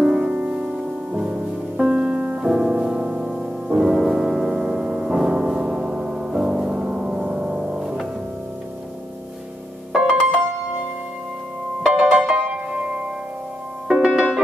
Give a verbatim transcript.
(no speech)